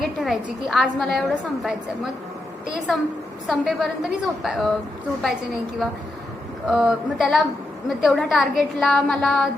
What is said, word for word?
ठेवायची की आज मला एवढं संपायचं, मग ते सं संपेपर्यंत मी झोपाय झोपायचे नाही किंवा मग त्याला मग तेवढ्या टार्गेटला मला